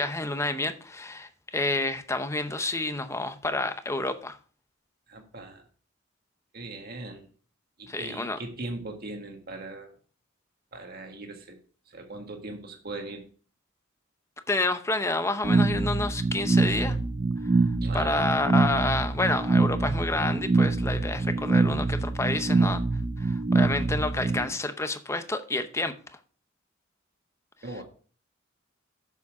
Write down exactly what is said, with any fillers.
en luna de miel, eh, estamos viendo si nos vamos para Europa. Apa, qué bien. ¿Y sí, qué, uno, qué tiempo tienen para, para irse? O sea, ¿cuánto tiempo se pueden ir? Tenemos planeado más o menos irnos unos quince días para... Bueno, Europa es muy grande y pues la idea es recorrer uno que otros países, ¿no? Obviamente en lo que alcance el presupuesto y el tiempo. Qué bueno.